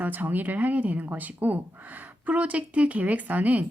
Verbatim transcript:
정의를 하게 되는 것이고 프로젝트 계획서는